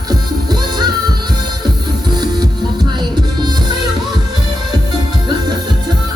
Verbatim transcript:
ผู้ชายของใครไม่รู้